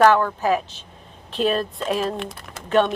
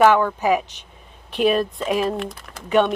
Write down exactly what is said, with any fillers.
Sour Patch Kids and gummy